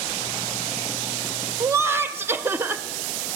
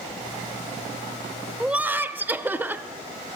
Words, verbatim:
What?